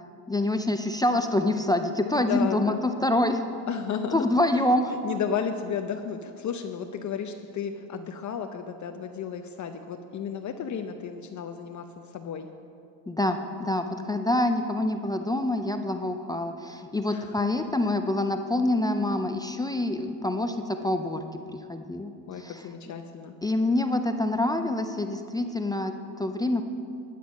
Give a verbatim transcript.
Я не очень ощущала, что они в садике. То один Да, дома, да. то второй, то вдвоем. Не давали тебе отдохнуть. Слушай, ну вот ты говоришь, что ты отдыхала, когда ты отводила их в садик. Вот именно в это время ты начинала заниматься собой? Да, да, вот когда никого не было дома, я благоухала. И вот поэтому я была наполненная мама. Еще и помощница по уборке приходила. Ой, как замечательно. И мне вот это нравилось. Я действительно то время